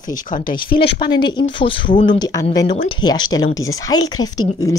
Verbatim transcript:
Ich konnte euch viele spannende Infos rund um die Anwendung und Herstellung dieses heilkräftigen Öls